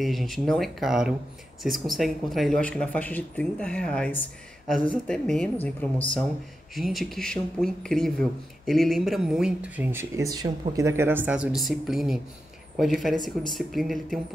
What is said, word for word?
Gente, não é caro, vocês conseguem encontrar ele, eu acho que na faixa de trinta reais, às vezes até menos em promoção. Gente, que shampoo incrível, ele lembra muito, gente, esse shampoo aqui da Kérastase, o Discipline, com a diferença que o Discipline ele tem um